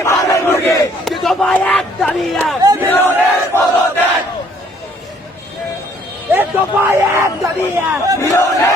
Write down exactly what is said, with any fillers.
এক